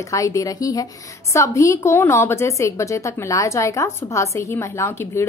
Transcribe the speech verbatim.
दिखाई दे रही है। सभी को नौ बजे से एक बजे तक मिलाया जाएगा। सुबह से ही महिलाओं की भीड़